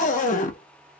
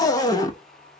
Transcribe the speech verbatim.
(no speech)